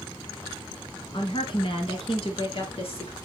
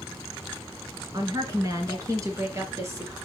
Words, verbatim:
On her command, I came to break up this